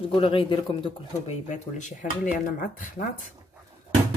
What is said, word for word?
تقولوا غير يدير لكم دوك الحبيبات ولا شي حاجه لان مع التخلاط